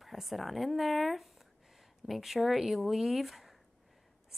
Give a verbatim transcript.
Press it on in there. Make sure you leave